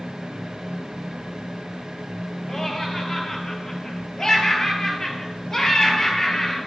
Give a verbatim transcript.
(no speech)